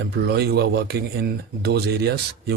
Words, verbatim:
employee who are working in those areas. You